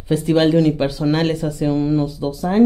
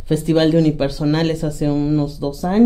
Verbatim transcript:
Festival de Unipersonales hace unos dos años.